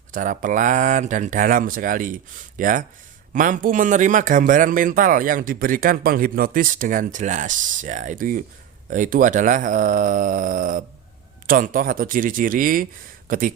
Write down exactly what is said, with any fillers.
secara pelan dan dalam sekali ya. Mampu menerima gambaran mental yang diberikan penghipnotis dengan jelas ya. Itu itu adalah eh, contoh atau ciri-ciri ketika